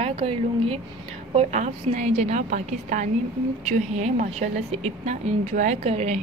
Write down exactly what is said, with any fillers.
कर लूँगी। और आप सुनाएं जनाब, पाकिस्तानी जो हैं माशाल्लाह से इतना एंजॉय कर रहे हैं।